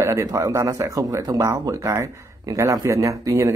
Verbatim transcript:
vậy là điện thoại chúng ta nó sẽ không phải thông báo với cái những cái làm phiền nha. Tuy nhiên là